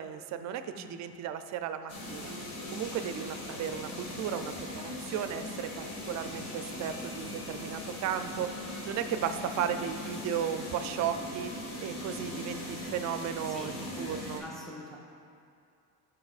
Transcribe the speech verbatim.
influencer non è che ci diventi dalla sera alla mattina, comunque devi una, avere una cultura, una preparazione, essere particolarmente esperto di un determinato campo, non è che basta fare dei video un po' sciocchi e così diventi il fenomeno di turno. Assolutamente.